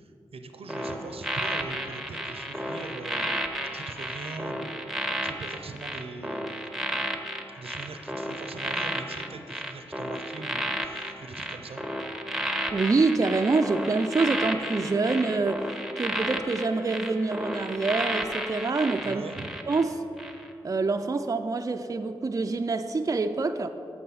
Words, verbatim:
Et du coup, je voulais savoir si toi, euh, tu avais quelques souvenirs euh, qui te reviennent, c'est pas forcément des, des souvenirs qui te font forcément rire, mais c'est peut-être des souvenirs qui t'ont marqué ou, ou des trucs comme ça. Oui, carrément, j'ai plein de choses étant plus jeune, euh, que peut-être que j'aimerais revenir en arrière, et cetera. Ah Notamment ouais? l'enfance. Euh, l'enfance, par exemple, moi j'ai fait beaucoup de gymnastique à l'époque.